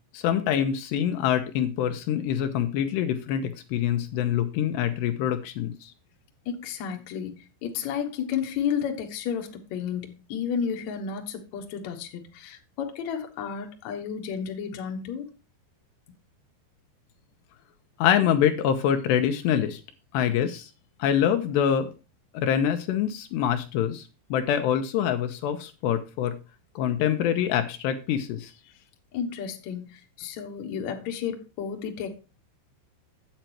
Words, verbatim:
Sometimes seeing art in person is a completely different experience than looking at reproductions. Exactly. It's like you can feel the texture of the paint even if you're not supposed to touch it. What kind of art are you generally drawn to? I am a bit of a traditionalist, I guess. I love the Renaissance masters, but I also have a soft spot for contemporary abstract pieces. Interesting. So you appreciate both the tech